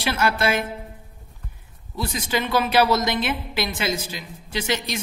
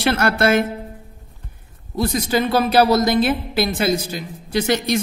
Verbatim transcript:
आता है उस स्ट्रेन को हम क्या बोल देंगे, टेंसाइल स्ट्रेन। जैसे इस